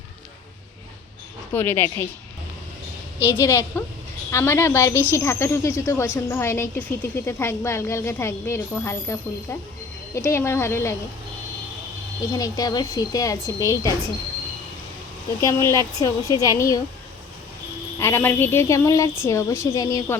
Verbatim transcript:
পরে দেখাই। এই যে দেখো, আমার আবার বেশি ঢাকাঢুকি জুতো পছন্দ হয় না, একটু ফিতে ফিতে থাকবে, আলগা আলগা থাকবে, এরকম হালকা ফুলকা, এটাই আমার ভালো লাগে। এখানে একটা আবার ফিতে আছে, বেল্ট আছে। তো কেমন লাগছে অবশ্যই জানিও, আর আমার ভিডিও কেমন লাগছে অবশ্যই জানিও।